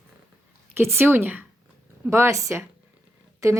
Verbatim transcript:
Кицюня, Бася, ти не